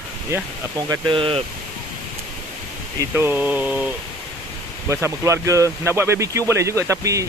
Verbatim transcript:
Ya, apa orang kata, itu bersama keluarga nak buat B B Q boleh juga, tapi